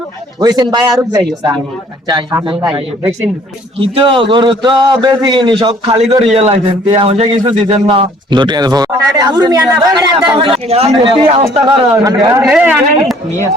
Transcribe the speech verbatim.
ওইছেন ভাই আরো যাই আচ্ছা সামনে ভাই দেখছেন কি তো গরু তো বেশি কিনি সব খালি করে ইয়ে লাগছেন তে আমাকে কিছু দিবেন না দুটি আছে গরু মিয়া না তে অবস্থা করো